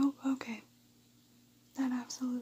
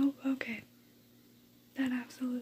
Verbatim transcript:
Oh, okay. That absolutely